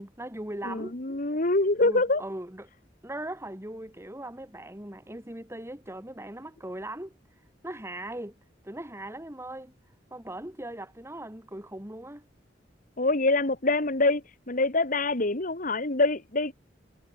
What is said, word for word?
nó vui lắm. ừ, ừ nó rất là vui, kiểu mấy bạn mà lờ giê bê tê á, trời mấy bạn nó mắc cười lắm, nó hài, tụi nó hài lắm em ơi, con bển chơi gặp tụi nó là cười khùng luôn á. Ủa vậy là một đêm mình đi mình đi tới ba điểm luôn hả? Đi đi